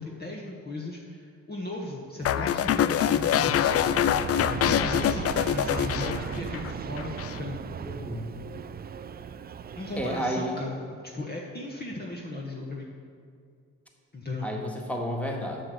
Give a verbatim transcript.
dez mil coisas. O novo, você vai mais em comparação, é, aí... cara, tipo, é infinitamente melhor o jogo pra mim. Então... Aí você falou uma verdade.